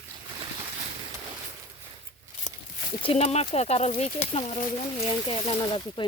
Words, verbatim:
చిన్నమ్మ కర్రలు వీకేసినాం ఆ రోజు, కానీ ఏంకే నన్ను తప్పిపోయింది.